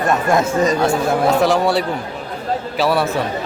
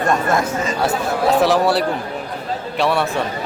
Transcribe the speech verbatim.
আসসালামু আলাইকুম, কেমন আছেন?